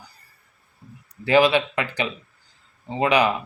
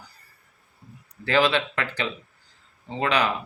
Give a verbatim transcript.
దేవదత్ పట్కల్ కూడా